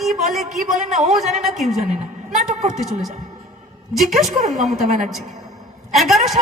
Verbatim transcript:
কি বলে কি বলে না ও জানে না, কেউ জানে না, নাটক করতে চলে যাবে। জিজ্ঞেস করুন মমতা ব্যানার্জি। এগারো